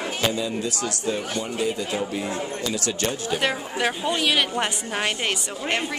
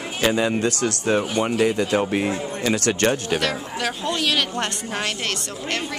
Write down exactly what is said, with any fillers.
And then this is the one day that they'll be, and it's a judge event. Their, their whole unit lasts nine days, so every